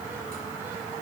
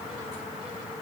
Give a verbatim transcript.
(no speech)